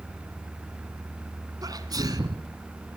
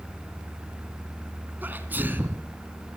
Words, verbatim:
(no speech)